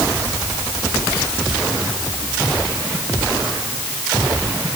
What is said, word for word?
(no speech)